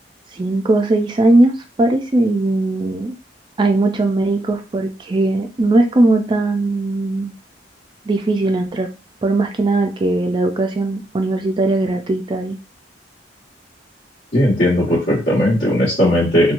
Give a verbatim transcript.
cinco o seis años parece y hay muchos médicos porque no es como tan difícil entrar, por más que nada que la educación universitaria es gratuita ahí. Sí, entiendo perfectamente. Honestamente,